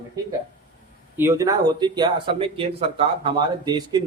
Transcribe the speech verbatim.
ठीक है। योजनाएं होती क्या, असल में केंद्र सरकार हमारे देश की